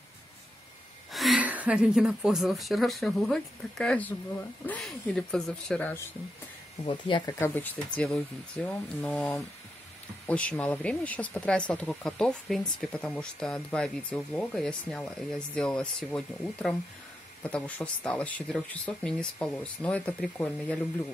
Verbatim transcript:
Аринина поза во вчерашнем влоге такая же была. Или позавчерашнем. Вот, я, как обычно, делаю видео, но очень мало времени сейчас потратила, только котов, в принципе, потому что два видеовлога я сняла, я сделала сегодня утром, потому что встала с четырёх часов, мне не спалось. Но это прикольно, я люблю